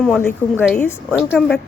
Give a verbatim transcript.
আসসালামু আলাইকুম guys, welcome back